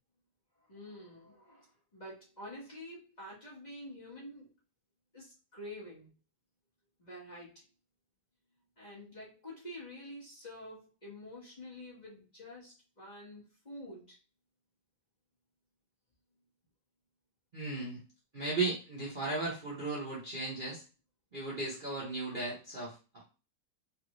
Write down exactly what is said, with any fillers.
Hmm. But honestly, part of being human is craving variety. And like, could we really serve emotionally with just one food? Hmm. Maybe the forever food rule would change us. We would discover new depths of uh,